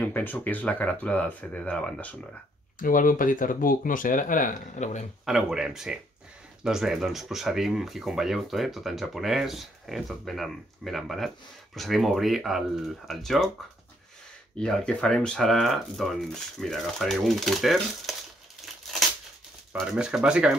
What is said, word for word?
penso que és la caràtula del C D de la banda sonora. Igual ve un petit artbook, no sé, ara, ara, ara ho veurem. Ara ho veurem, sí. Doncs bé, doncs procedim, aquí com veieu, tot, eh, tot en japonès, eh, tot ben, ben embanat. Procedim a obrir el, el joc i el que farem serà, doncs, mira, agafaré un cúter, per més que bàsicament